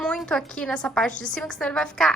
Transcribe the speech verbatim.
muito aqui nessa parte de cima, que senão ele vai ficar